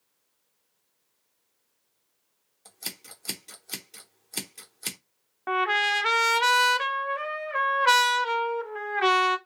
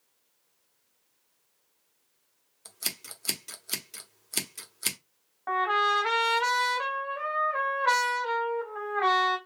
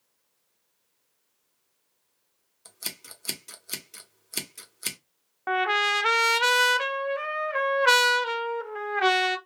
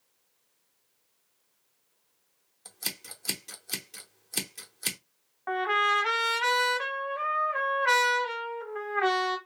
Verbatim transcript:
(no speech)